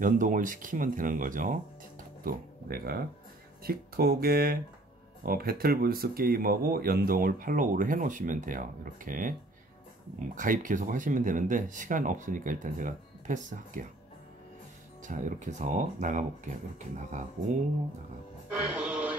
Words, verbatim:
연동을 시키면 되는 거죠. 틱톡도 내가 틱톡에 어, 배틀볼스 게임하고 연동을 팔로우를 해 놓으시면 돼요. 이렇게 음, 가입 계속 하시면 되는데 시간 없으니까 일단 제가 패스 할게요. 자, 이렇게 해서 나가 볼게요. 이렇게 나가고 나가고